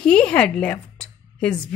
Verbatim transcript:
He had left his